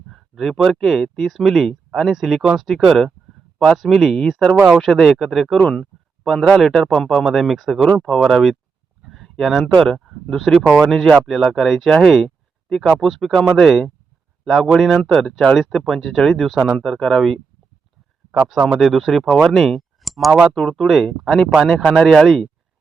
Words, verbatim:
Dripper के तीस milli आणि silicon sticker पाच मिली ही सर्व औषधे एकत्र करून पंधरा लिटर पंपामध्ये मिक्स करून फवारावीत। यानंतर दुसरी फवारणी जी आपल्याला करायची आहे ती कापूस पिकामध्ये लागवडीनंतर चाळीस ते पंचेचाळीस दिवसानंतर करावी। कापसामध्ये दुसरी फवारणी मावा, तुडतुडे आणि पाने खाणारी अळी